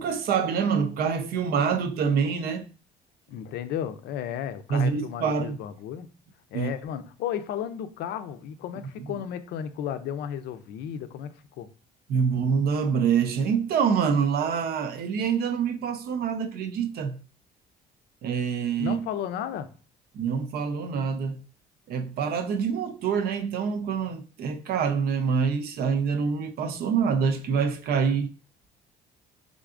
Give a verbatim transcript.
nunca sabe, né, mano? O carro é filmado também, né? Entendeu? É, o Às carro é vezes filmado aqueles para. bagulho. É, Sim. mano. Ô, e falando do carro, e como é que ficou no mecânico lá? Deu uma resolvida? Como é que ficou? Meu bom não dá brecha. Então, mano, lá ele ainda não me passou nada, acredita? Não É, falou nada? não falou nada. É parada de motor, né? Então, quando é caro, né? Mas ainda não me passou nada. Acho que vai ficar aí